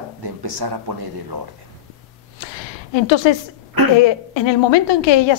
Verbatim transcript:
de empezar a poner el orden. Entonces, eh, en el momento en que ella